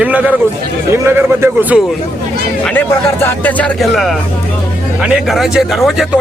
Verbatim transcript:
भीमनगर भीमनगर मध्ये घुसून अनेक प्रकारचा अत्याचार केला, अनेक घराचे दरवाजे